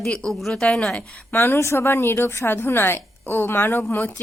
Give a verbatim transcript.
উগ্রতায় নয়, মানুষ হবার নীরব সাধনায় ও মানব মৈত্রী